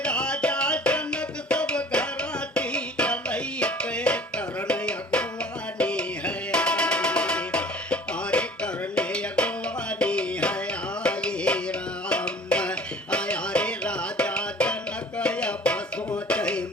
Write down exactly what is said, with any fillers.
(no speech)